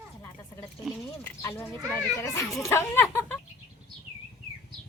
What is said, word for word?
चला आता सगळ्यात पहिले मी आलू वांग्याची भाजी करायला सांगते.